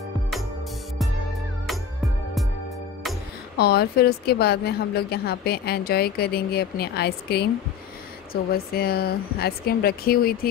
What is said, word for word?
और फिर उसके बाद में हम लोग यहाँ पे एंजॉय करेंगे अपने आइसक्रीम। तो बस आइसक्रीम रखी हुई थी